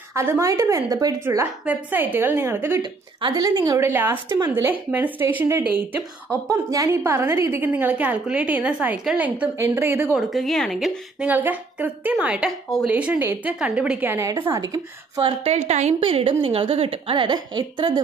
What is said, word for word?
അതുമായിട്ട് ബന്ധപ്പെട്ടിട്ടുള്ള വെബ്സൈറ്റുകൾ നിങ്ങൾക്ക് കിട്ടും. അതിൽ നിങ്ങളുടെ ലാസ്റ്റ് മന്തിലെ മെൻസ്ട്രേഷൻ്റെ ഡേറ്റും ഒപ്പം ഞാൻ ഈ പറഞ്ഞ രീതിക്ക് നിങ്ങൾ കാൽക്കുലേറ്റ് ചെയ്യുന്ന സൈക്കിൾ ലെങ്ത്തും എൻ്റർ ചെയ്ത് കൊടുക്കുകയാണെങ്കിൽ നിങ്ങൾക്ക് കൃത്യമായിട്ട് ഓവുലേഷൻ ഡേറ്റ് കണ്ടുപിടിക്കാനായിട്ട് സാധിക്കും. ഫെർട്ടൈൽ ടൈം പീരീഡും നിങ്ങൾക്ക് കിട്ടും. അതായത് എത്ര